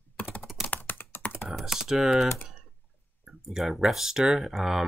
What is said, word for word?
uh, stir. You got ref stir. Um,